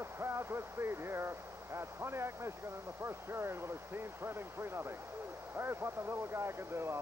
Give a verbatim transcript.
Crowd to its feet here at Pontiac, Michigan in the first period with his team trailing three nothing. There's what the little guy can do.